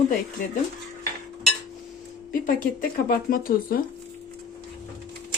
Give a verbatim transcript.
Bunu da ekledim. Bir pakette kabartma tozu.